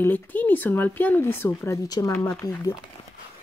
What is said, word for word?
I lettini sono al piano di sopra, dice Mamma Pig.